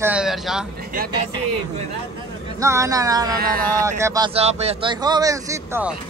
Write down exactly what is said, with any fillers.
De ver ya. Ya casi. No, no, no, no, no, no. ¿Qué pasó? Pues yo estoy jovencito.